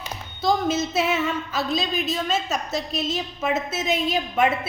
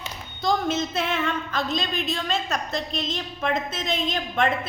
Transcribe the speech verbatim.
तो मिलते हैं हम अगले वीडियो में, तब तक के लिए पढ़ते रहिए, बढ़ते